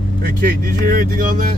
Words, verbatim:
Hey, Kate, did you hear anything on that?